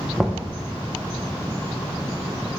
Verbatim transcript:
(no speech)